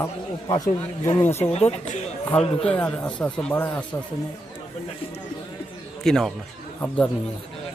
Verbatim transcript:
পাশে জমি আছে ওদের, খাল ঢুকে আর আস্তে আস্তে বাড়ায়, আস্তে আস্তে নেই। কি নাম আপনার? আবদার মিয়া।